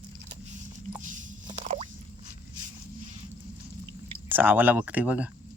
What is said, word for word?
चावाला बघते बघा.